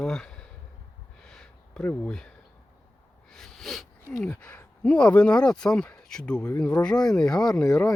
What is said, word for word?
а привой. Ну, а виноград сам чудовий. Він врожайний, гарний, ранній.